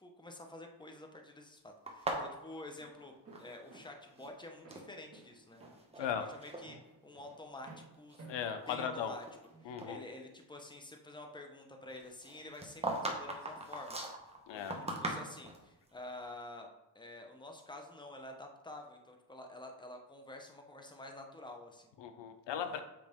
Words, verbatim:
tipo, começar a fazer coisas a partir desses fatos. Então, tipo, exemplo, é, o chatbot é muito diferente disso, né? O chatbot é, é meio que um automático, é, quadradão. Automático. Uhum. Ele, ele, tipo assim, se você fazer uma pergunta pra ele assim, ele vai sempre responder da mesma forma. É. Então, assim, uh, é, o nosso caso não, ela é adaptável, então, tipo, ela, ela, ela conversa uma conversa mais natural, assim. Uhum. Ela...